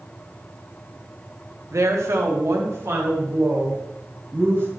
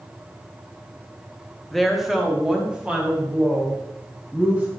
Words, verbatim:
There fell one final blow. Ruth